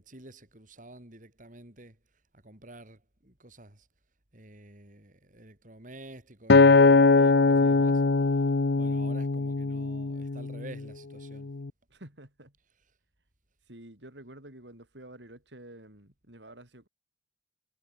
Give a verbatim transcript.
Chile se cruzaban directamente a comprar cosas eh, electrodomésticos. Bueno, ahora es como que no, está al revés la situación. Sí, yo recuerdo que cuando fui a Bariloche, habrá sido